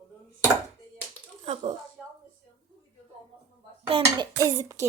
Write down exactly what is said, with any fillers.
Ha bu. Ben bir ezip geleyim.